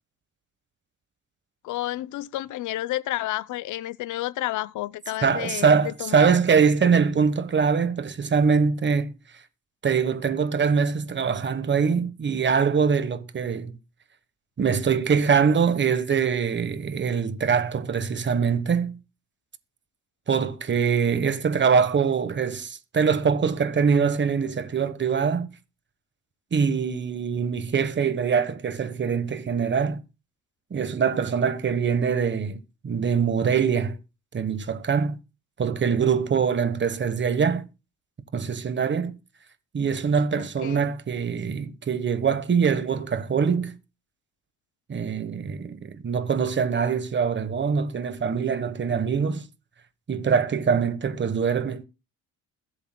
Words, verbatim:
con tus compañeros de trabajo en este nuevo trabajo que acabas Sa- de, sa- de tomar. Sabes que diste en el punto clave, precisamente, te digo, tengo tres meses trabajando ahí y algo de lo que me estoy quejando es de el trato precisamente, porque este trabajo es de los pocos que he tenido así en la iniciativa privada y mi jefe inmediato, que es el gerente general, es una persona que viene de, de Morelia, de Michoacán, porque el grupo, la empresa es de allá, la concesionaria, y es una Ok. persona que, que llegó aquí y es workaholic, eh, no conoce a nadie en Ciudad Obregón, no tiene familia, no tiene amigos y prácticamente pues duerme.